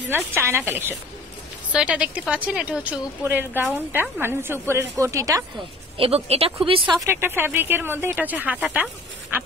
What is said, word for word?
China collection. So এটা দেখতে পাচ্ছেন, এটা হচ্ছে উপরের গাউনটা, মানে হচ্ছে উপরের কোটিটা, এবং এটা খুবই সফট একটা ফ্যাব্রিকের মধ্যে। এটা হচ্ছে হাতাটা।